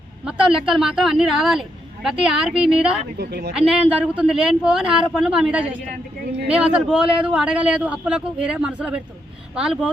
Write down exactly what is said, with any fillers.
మొత్తం లెక్కలు మాత్రం అన్ని రావాలి. ప్రతి ఆర్పీ మీద అన్యాయం జరుగుతుంది, లేనిపోని ఆరోపణలు మా మీద చేస్తారు. మేము అసలు పోలేదు, అడగలేదు, అప్పులకు వేరే మనసులో పెడుతున్నాం వాళ్ళు.